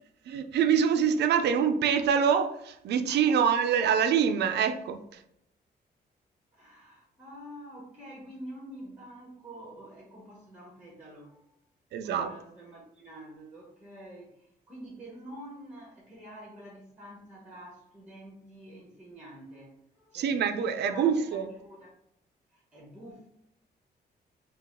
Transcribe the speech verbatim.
E mi sono sistemata in un petalo vicino al- alla lim, ecco. Ah, ok, quindi ogni banco è composto da un petalo. Ora me lo Esatto. sto immaginando, ok. Quindi per non creare quella distanza tra studenti e insegnante, Sì, cioè ma è, bu- è studenti davanti alla buffo. figura, è buffo.